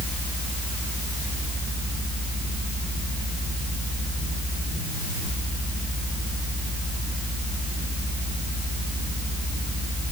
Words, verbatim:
(no speech)